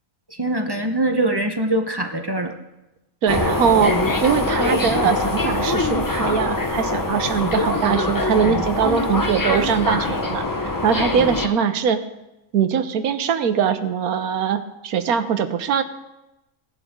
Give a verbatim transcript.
天呐，感觉他的这个人生就卡在这儿了。对，然后因为他的想法是说他要他想要上一个好大学，他的那些高中同学都上大学了嘛。然后他爹的想法是，你就随便上一个什么学校或者不上，